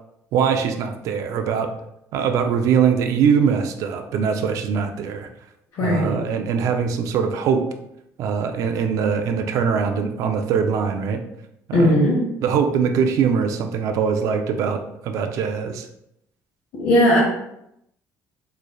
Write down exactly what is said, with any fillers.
why she's not there, about uh, about revealing that you messed up and that's why she's not there, right. uh, and and having some sort of hope uh, in in the in the turnaround in, on the third line, right? Uh, mm-hmm. The hope and the good humor is something I've always liked about about jazz. Yeah,